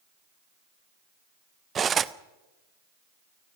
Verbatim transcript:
(no speech)